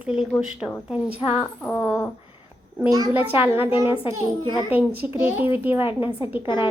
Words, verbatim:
असलेली गोष्ट त्यांच्या मेंदूला चालना देण्यासाठी किंवा त्यांची क्रिएटिव्हिटी वाढण्यासाठी करायला